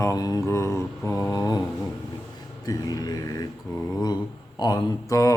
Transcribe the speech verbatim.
অঙ্গোপম তিলেক অন্তর